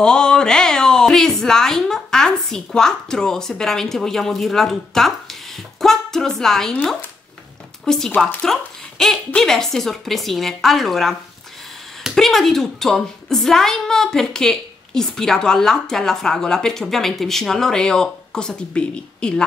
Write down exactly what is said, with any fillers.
Oreo, tre slime, anzi quattro se veramente vogliamo dirla tutta, quattro slime, questi quattro, e diverse sorpresine. Allora, prima di tutto slime perché ispirato al latte e alla fragola, perché ovviamente vicino all'Oreo cosa ti bevi? Il latte.